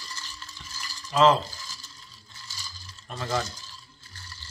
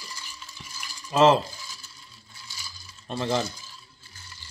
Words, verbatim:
Oh. Oh my god.